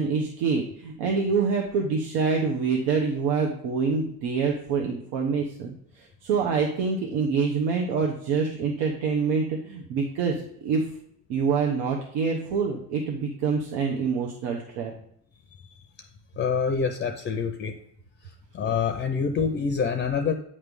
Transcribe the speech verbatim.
is key, and you have to decide whether you are going there for information. So I think engagement or just entertainment, because if you are not careful it becomes an emotional trap. Uh, yes, absolutely. Uh, and YouTube is an another